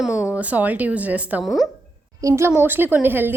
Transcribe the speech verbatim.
మేము salt use చేస్తాము. ఇంట్లో మోస్ట్లీ కొన్ని హెల్దీ